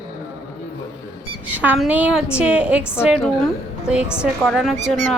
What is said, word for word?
সামনেই হচ্ছে X ray room, তো এক্স রে করানোর জন্য